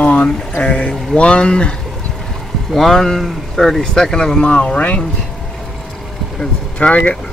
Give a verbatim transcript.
on a one one thirty-second of a mile range is the target.